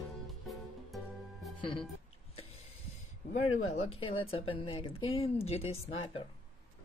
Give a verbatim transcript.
Very well, okay, let's open next game, G T Sniper.